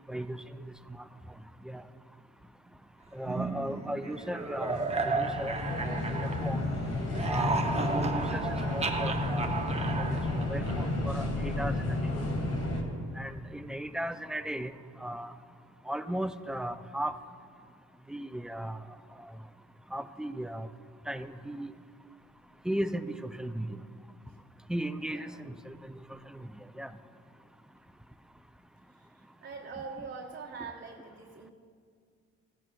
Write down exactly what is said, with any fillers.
by using the smartphone. Yeah, uh, a, a user, uh, a user in the phone, uh, who uses his phone for uh, his mobile phone for uh, eight hours in a day, and in eight hours in a day, uh, almost uh, half the uh, uh, half the uh, time he he is in the social media. He engages himself in the social media. Yeah, And uh, we also have like this